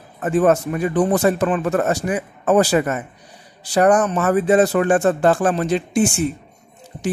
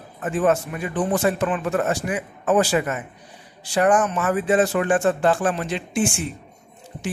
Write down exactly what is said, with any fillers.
अधिवास म्हणजे डोमोसाईल प्रमाणपत्र असणे आवश्यक आहे. शाळा महाविद्यालय सोडल्याचा दाखला म्हणजे टी सी